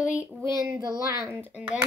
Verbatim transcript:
win the land, and then